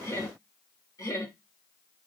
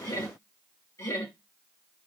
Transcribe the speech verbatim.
(no speech)